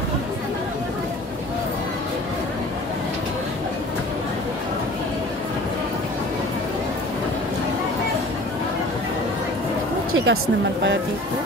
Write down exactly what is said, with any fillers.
Tigas naman pala dito.